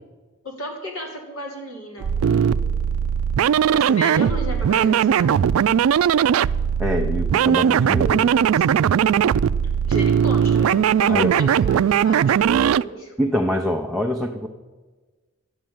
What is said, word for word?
O tanto que gasta com gasolina. Menos, né, pra é, e o misericórdia. Então, mas ó, olha só que